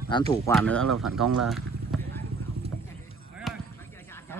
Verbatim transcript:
Án thủ quả nữa là phản công là